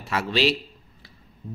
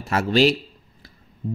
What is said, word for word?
থাকবে